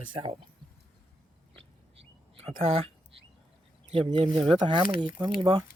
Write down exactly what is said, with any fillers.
เศร้าเขาท่าเยี่ยมเยี่ยมเยี่ยมแล้วต้องหามาอีกว่ามีบ่